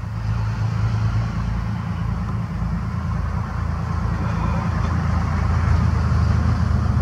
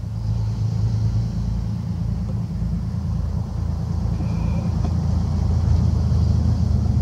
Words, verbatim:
(no speech)